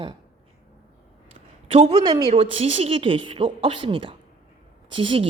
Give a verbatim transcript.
좁은 의미로 지식이 될 수도 없습니다. 지식이